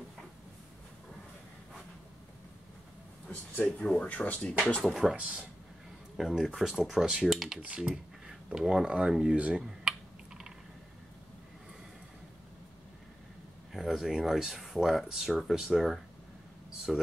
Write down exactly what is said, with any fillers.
Just take your trusty crystal press. And the crystal press here, you can see the one I'm using has a nice flat surface there, so that